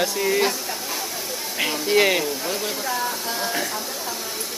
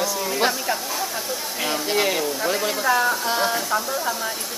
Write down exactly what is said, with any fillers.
Kasih. Iya. Boleh boleh. Kita sambal sama itu.